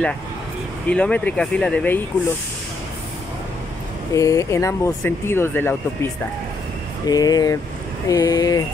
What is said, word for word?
La kilométrica fila de vehículos eh, en ambos sentidos de la autopista. Eh, eh,